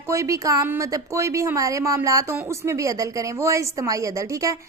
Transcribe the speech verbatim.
कोई भी काम मतलब कोई भी हमारे मामलात हों उसमें भी अदल करें, वो है इज्तिमाई अदल। ठीक है,